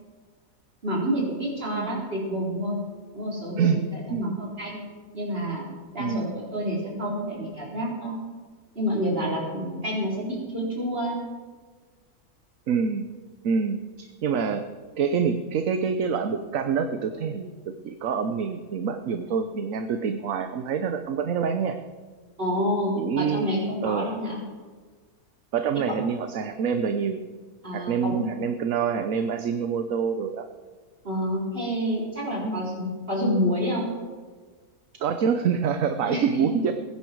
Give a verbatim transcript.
Mắm thì cũng ít cho lắm, tùy vùng thôi. Có một số vùng sẽ cho mắm vào canh, nhưng mà đa số Ừm. chỗ tôi thì sẽ không, tại vì cảm giác nó như mọi người bảo là, ừm, canh nó sẽ bị chua chua ấy. Ừm, ừm. Nhưng mà cái cái miền cái cái cái cái loại bột canh đó thì tui thấy hình như chỉ có ở miền miền Bắc dùng thôi, miền Nam tui tìm hoài không thấy nó đ hông có thấy nó bán nha. Ồ, ở trong Chỉ đấy không có luôn ờ. hả? Ở trong Thế này hình có như họ xài hạt nêm là nhiều, hạt À, nêm hạt có nêm Knorr, hạt nêm Ajinomoto đồ đó. Ờ, thế chắc là có d có dùng muối không? Có chứ, phải dùng muối chứ.